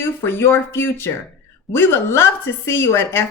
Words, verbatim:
for your future. We would love to see you at F